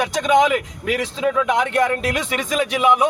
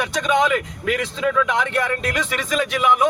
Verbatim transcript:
చర్చకు రావాలి. మీరు ఇస్తున్నటువంటి ఆరు గ్యారంటీలు సిరిసిల్ల జిల్లాలో